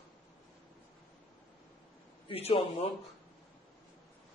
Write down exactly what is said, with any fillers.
üç onluk